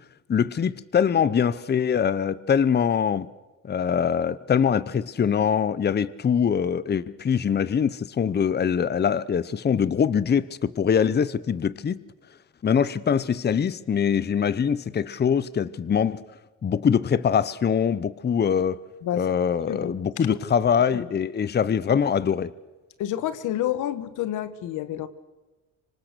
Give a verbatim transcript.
Le clip tellement bien fait, euh, tellement, euh, tellement impressionnant, il y avait tout. Euh, et puis j'imagine, ce sont de, elle, elle a, ce sont de gros budgets, parce que pour réaliser ce type de clip, maintenant je ne suis pas un spécialiste, mais j'imagine c'est quelque chose qui, a- qui demande beaucoup de préparation, beaucoup, euh, Bah, euh, beaucoup de travail, et, et j'avais vraiment adoré. je crois que c'est Laurent Boutonnat qui avait lancé.